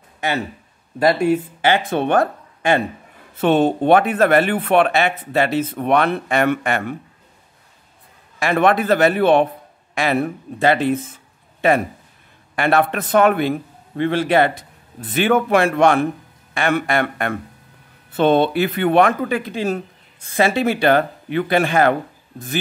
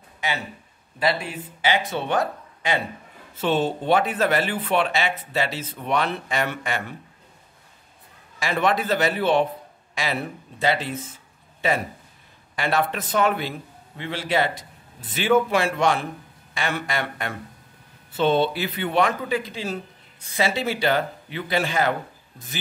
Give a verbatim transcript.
n, that is x over n. So what is the value for x? That is one millimeter. And what is the value of n? That is ten. And after solving, we will get zero point one millimeter. So if you want to take it in centimeter, you can have zero